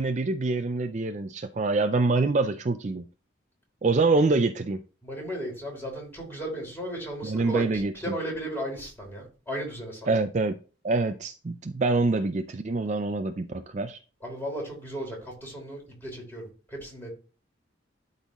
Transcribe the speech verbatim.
biri bir elimle diğerini çapan. Ya ben marimba da çok iyiyim. O zaman onu da getireyim. Marimba'yı da getir abi. Zaten çok güzel bir enstrüman ve çalması da kolay. Marimba'yı da Piyano ile birebir aynı sistem ya. Aynı düzene sahip. Evet evet. Evet. Ben onu da bir getireyim. O zaman ona da bir bakıver. Abi vallahi çok güzel olacak. Hafta sonunu iple çekiyorum. Hepsinde.